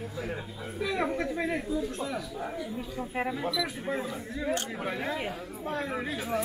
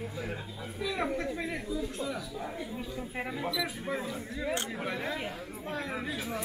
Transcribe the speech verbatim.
Não,